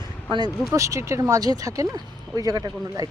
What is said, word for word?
মানে দুটো স্ট্রিটের মাঝে থাকে না, ওই জায়গাটা কোনো লাইট